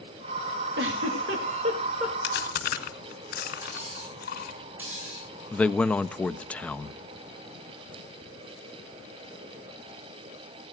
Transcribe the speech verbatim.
They went on toward the town.